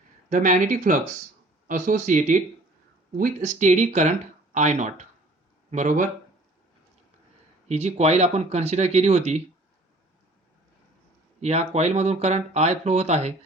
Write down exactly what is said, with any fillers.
The magnetic flux associated with steady current I naught. बरोबर. ही जी coil आपण consider केली होती, या कॉईल मधून करंट I फ्लो होत आहे.